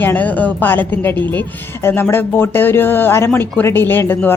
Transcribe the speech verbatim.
ാണ് പാലത്തിൻ്റെ അടിയിൽ നമ്മുടെ ബോട്ട് ഒരു അരമണിക്കൂർ ഡിലേ ഉണ്ടെന്ന് പറഞ്ഞു.